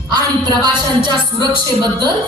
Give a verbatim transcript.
आणि प्रवाशांच्या सुरक्षेबद्दल